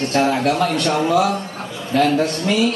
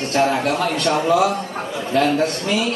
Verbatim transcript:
Secara agama insya Allah dan resmi